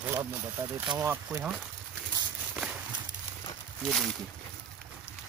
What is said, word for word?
थोड़ा मैं बता देता हूँ आपको यहाँ। ये देखिए